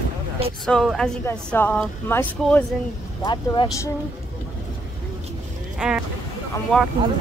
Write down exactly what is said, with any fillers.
So as you guys saw, my school is in that direction, and I'm walking